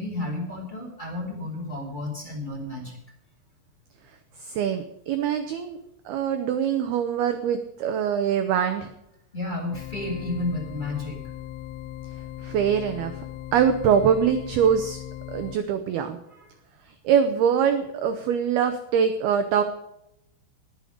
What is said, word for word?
Hey, Harry Potter, I want to go to Hogwarts and learn magic. Same. Imagine uh, doing homework with uh, a wand. Yeah, I would fail even with magic. Fair enough. I would probably choose uh, Zootopia. A world uh, full of take, uh, talk,